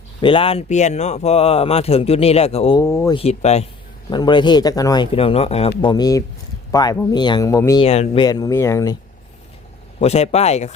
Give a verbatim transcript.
เวลาเปลี่ยนเนาะพอมาถึงจุดนี้แล้วก็โอ้ยคิดไปมันบริเทจักกันหน่อยพี่น้องเนาะอ่าบ่มีป้ายบ่มีหยังบ่มีเวียนบ่มีหยังนี่บ่ใช่ป้ายก็